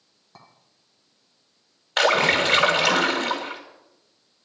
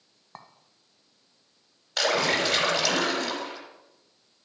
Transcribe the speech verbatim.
(no speech)